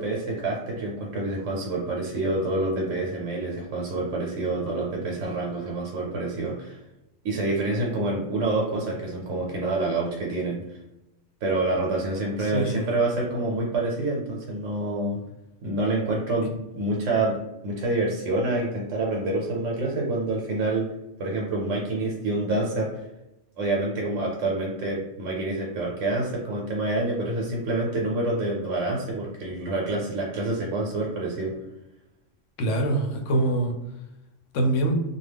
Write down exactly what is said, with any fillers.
D P S caster, yo encuentro que se juegan súper parecidos, todos los D P S melee se juegan súper parecidos, todos los D P S al rango se juegan súper parecidos. Y se diferencian como en una o dos cosas que son como que nada la gauch que tienen. Pero la rotación siempre, Sí. siempre va a ser como muy parecida, entonces no, no le encuentro mucha, mucha diversión a intentar aprender a usar una clase cuando al final, por ejemplo, un Makinist y un Dancer, obviamente como actualmente Makinist es peor que Dancer como en tema de daño, pero eso es simplemente números de balance porque la clase, las clases se juegan súper parecido. Claro, es como también.